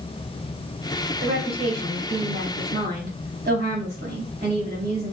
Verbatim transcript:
The reputation was being Jennifer's mind, though harmlessly, and even amusingly.